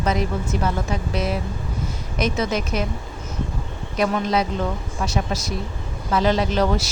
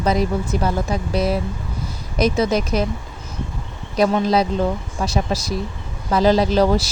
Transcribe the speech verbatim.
বাড়ি বলছি ভালো থাকবেন। এই তো দেখেন কেমন লাগলো, পাশাপাশি ভালো লাগলো অবশ্যই